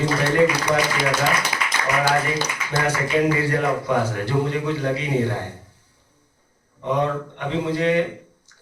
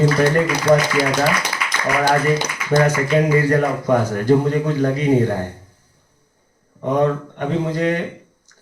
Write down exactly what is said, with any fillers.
पहले उपवास किया था और आज एक मेरा सेकेंड निर्जला उपवास है जो मुझे कुछ लग ही नहीं रहा है। और अभी मुझे